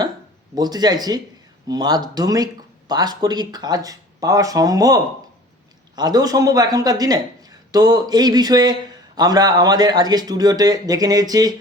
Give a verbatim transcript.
বলতে চাইছি মাধ্যমিক পাশ করে কি কাজ পাওয়া সম্ভব, আদৌ সম্ভব এখনকার দিনে? তো এই বিষয়ে আমরা আমাদের আজকে স্টুডিওতে দেখে নিয়েছি